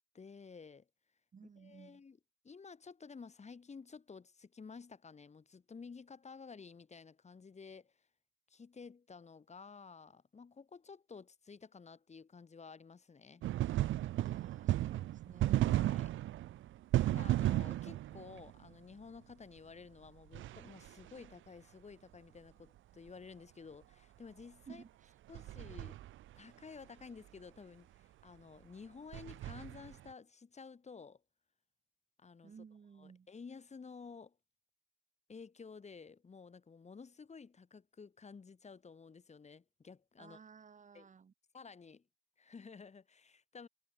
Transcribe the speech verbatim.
て、うんうん。で、今ちょっとでも最近ちょっと落ち着きましたかね。もうずっと右肩上がりみたいな感じで来てたのが、まあ、ここちょっと落ち着いたかなっていう感じはありますね。そうなんですね。はい。ただ、あの、結構、あの、日本の方に言われるのは、もう物価、もうすごい高い、すごい高いみたいなこと言われるんですけど、でも実際は少し、高いは高いんですけど、多分、あの、日本円に換算した、しちゃうと、あの、うその、ん。円安の影響でもうなんかもうものすごい高く感じちゃうと思うんですよね。逆、あの、はいああ、さらに。多分